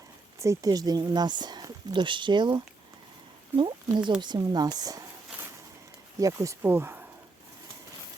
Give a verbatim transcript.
Цей тиждень у нас дощило. Ну, не зовсім у нас. Якось по